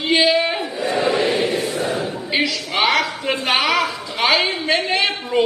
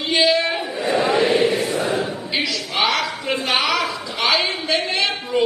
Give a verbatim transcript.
Ich fragte nach drei Männer bloß.